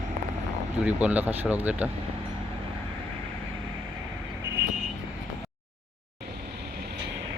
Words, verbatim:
জুড়ি বনলেখা সড়ক যেটা।